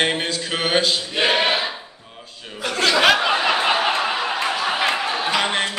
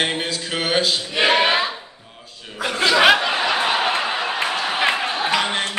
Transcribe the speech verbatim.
name is Kush. Yeah. Oh, sure. My name